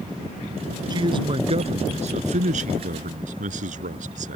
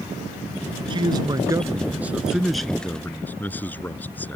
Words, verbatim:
She is my governess, a finishing governess, Missus Rusk said.